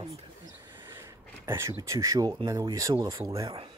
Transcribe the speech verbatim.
Ash will be too short and then all your soil will fall out.